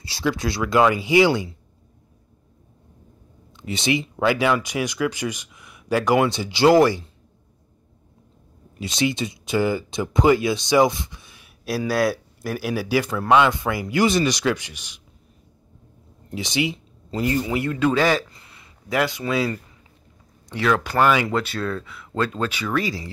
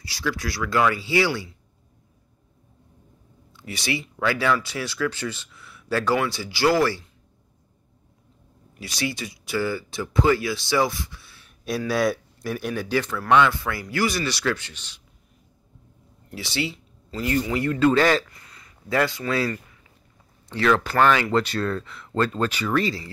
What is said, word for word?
scriptures regarding healing. You see, write down ten scriptures that go into joy. You see, to to to put yourself in that in, in a different mind frame using the scriptures. You see, when you when you do that, that's when you're applying what you're what what you're reading.